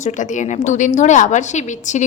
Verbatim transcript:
দিয়ে নেব। দুদিন ধরে আবার সেই বিচ্ছিরি